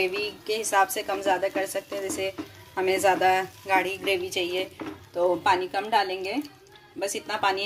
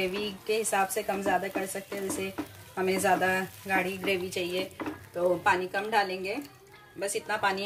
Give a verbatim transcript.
Gravy के हिसाब से कम ज़्यादा कर सकते हैं। जैसे हमें ज़्यादा गाढ़ी ग्रेवी चाहिए तो पानी कम डालेंगे, बस इतना पानी